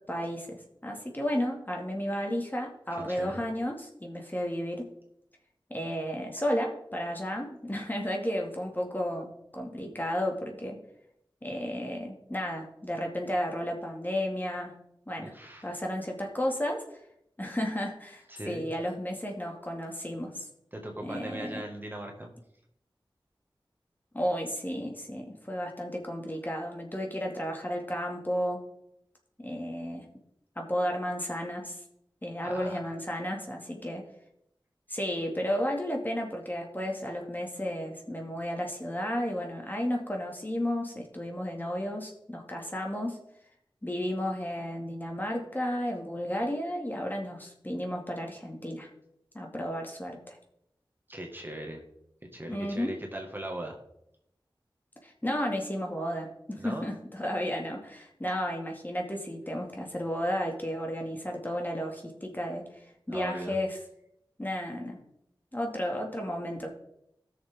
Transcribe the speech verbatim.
países. Así que bueno, armé mi valija, ahorré dos Ok. años y me fui a vivir eh, sola para allá. La verdad que fue un poco complicado porque, eh, nada, de repente agarró la pandemia, bueno, pasaron ciertas cosas. Sí, a Sí. los meses nos conocimos. ¿Te tocó pandemia allá Eh, en Dinamarca? Uy, sí, sí, fue bastante complicado. Me tuve que ir a trabajar al campo, eh, a podar manzanas, eh, árboles de Ah, manzanas, así que sí, pero valió la pena porque después a los meses me mudé a la ciudad y bueno, ahí nos conocimos, estuvimos de novios, nos casamos, vivimos en Dinamarca, en Bulgaria y ahora nos vinimos para Argentina a probar suerte. qué chévere, qué chévere, qué chévere. ¿Y qué Ujú. tal fue la boda? No, no hicimos boda, ¿No? todavía no. No, imagínate si tenemos que hacer boda, hay que organizar toda una logística de Obvio. viajes. No, no. Otro, otro momento.